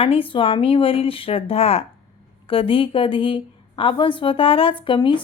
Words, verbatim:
आणि स्वामीवरील श्रद्धा. कधी कधी आपण स्वतःलाच कमी